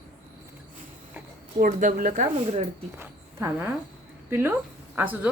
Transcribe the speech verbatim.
पोट दबलं का मग रडती. थांबा पिल्लू असं जो